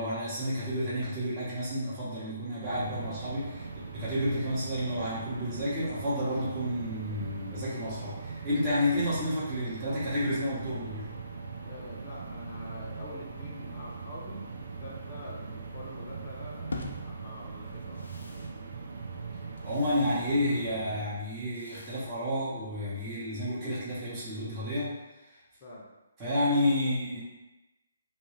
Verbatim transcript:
لو هنقسمها كاتيجوري ثانيه كاتيجوري الاكل مثلا افضل ان يكون قاعد بره مع اصحابي. كاتيجوري التليفون مثلا لو هنكون بنذاكر افضل برضه اكون بذاكر مع اصحابي. انت يعني ايه تصنيفك للثلاثه كاتيجوريز اللي انا قلتهم دول؟ لا انا اول اثنين مع اصحابي، ثالثه حوار المذاكره ده عموما يعني ايه هي يعني ايه اختلاف اراء، ويعني ايه زي ما بقول كده اختلاف لا يفسد للود قضيه. فيعني